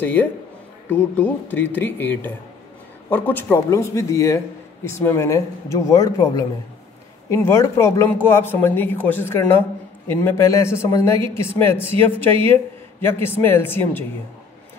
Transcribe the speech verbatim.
तो ये to to three three eight है। और कुछ प्रॉब्लम्स भी दी है इसमें मैंने, जो वर्ड प्रॉब्लम है। इन वर्ड प्रॉब्लम को आप समझने की कोशिश करना। इनमें पहले ऐसे समझना है कि किस में एच सी एफ चाहिए या किस में एल सी एम चाहिए।